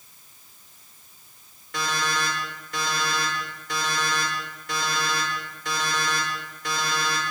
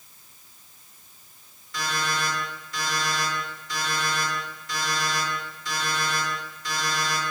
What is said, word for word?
(no speech)